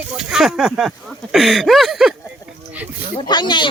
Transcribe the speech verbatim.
กดทั้งกดทั้งไง